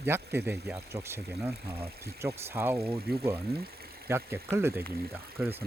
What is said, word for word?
약대대기 앞쪽 책에는 어, 뒤쪽 사, 오, 육은 약계 걸러대기입니다. 그래서